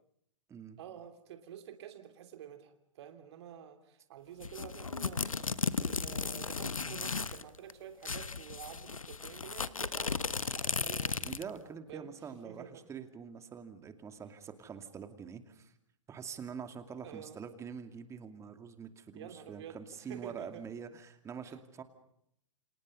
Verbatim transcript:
امم. اه في فلوس في الكاش انت بتحس بقيمتها، فاهم؟ انما على الفيزا كده هتلاقي ان ممكن تكون مثلا جمعت لك شويه حاجات وعدت ال ثلاثمية جنيه دي اه اتكلم فيها، فاهم؟ مثلا لو رايح اشتري هدوم مثلا لقيت مثلا حساب خمس تلاف جنيه، فحاسس ان انا عشان اطلع خمس تلاف اه جنيه من جيبي هم رزمة يا فلوس، نهار فاهم؟ ابيض خمسين ورقة ب مية. انما عشان تدفع